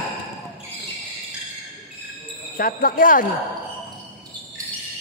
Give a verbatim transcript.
Shot clock yan.